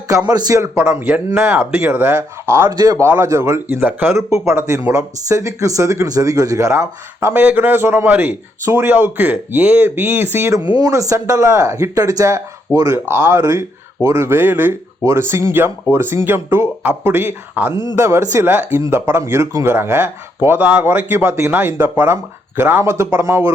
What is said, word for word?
Commercial படம் என்ன அப்படிங்கிறத ஆர்ஜே பாலாஜி அவர்கள் இந்த கருப்பு படத்தின் மூலம் செதுக்கு செதுக்குன்னு செதுக்கி வச்சுக்காராம். நம்ம ஏற்கனவே சொன்ன மாதிரி சூர்யாவுக்கு ஏ பி சின்னு மூணு சென்டரில் ஹிட் அடித்த ஒரு ஆறு, ஒரு வேலு, ஒரு சிங்கம், ஒரு சிங்கம் டூ, அப்படி அந்த வரிசையில் இந்த படம் இருக்குங்கிறாங்க. போதாக வரைக்கும் பார்த்தீங்கன்னா இந்த படம் கிராமத்து படமாக ஒரு